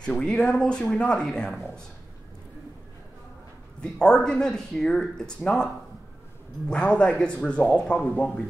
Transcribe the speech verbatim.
Should we eat animals? Should we not eat animals? The argument here, it's not how that gets resolved, probably won't be